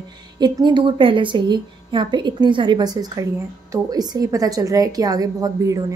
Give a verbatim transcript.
इतनी दूर पहले से ही यहाँ पे इतनी सारी बसेस खड़ी हैं, तो इससे ही पता चल रहा है कि आगे बहुत भीड़ होने